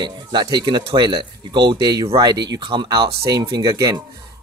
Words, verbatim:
like taking a toilet. You go there, you ride it, you come out, same thing again.